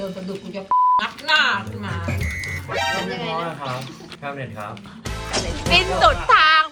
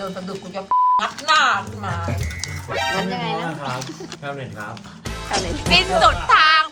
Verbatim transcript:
เดินสะดุดกูจะงัดหน้าขึ้นมาเป็นยังไงนะครับชาวเน็ตครับสิ้นสุดทาง